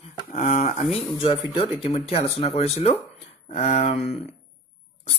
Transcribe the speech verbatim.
আমি যোৱা ভিডিঅ'ত ইতিমধ্যে আলোচনা কৰিছিলো